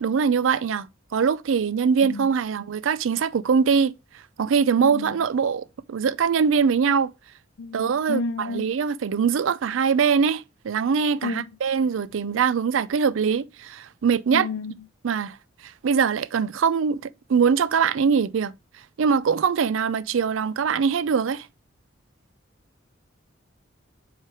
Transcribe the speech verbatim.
Đúng là như vậy nhỉ. Có lúc thì nhân Ừ. viên không hài lòng với các chính sách của công ty. Có khi thì mâu thuẫn nội bộ giữa các nhân viên với nhau. Tớ Ừ. quản lý phải đứng giữa cả hai bên ấy, lắng nghe cả Ừ. hai bên rồi tìm ra hướng giải quyết hợp lý. Mệt Ừ. nhất mà bây giờ lại còn không th- muốn cho các bạn ấy nghỉ việc. Nhưng mà cũng không thể nào mà chiều lòng các bạn ấy hết được ấy.